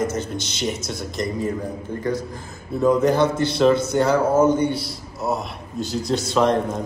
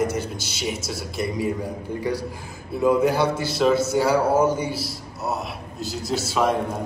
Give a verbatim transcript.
It has been shit since I came here, man, because, you know, they have these shirts, they have all these, oh, you should just try it, man.